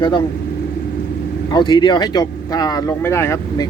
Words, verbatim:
ก็ต้องเอาทีเดียวให้จบถ้าลงไม่ได้ครับเม